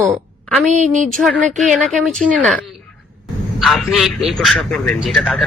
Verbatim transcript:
আমি নির্ঝর নাকি এনাকে আমি চিনি না। আপনি এই প্রশ্ন করবেন যেটা তার